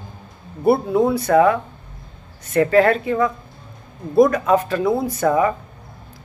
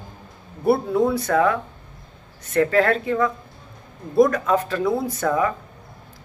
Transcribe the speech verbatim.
good noon सा सपहर के वक्त, गुड आफ्टरनून सा